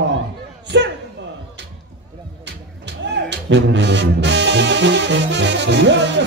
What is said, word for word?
Simba.